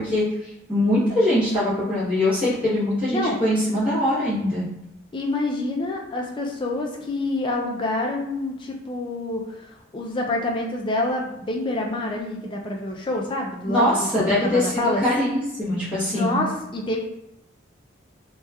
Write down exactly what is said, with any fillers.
Porque muita gente estava procurando, e eu sei que teve muita gente que Não, foi em cima da hora ainda. imagina as pessoas que alugaram, tipo, os apartamentos dela bem beira-mar ali, que dá pra ver o show, sabe? Do lado do Nossa, deve ter Copacabana sido Palace. caríssimo, tipo assim. Nossa, e teve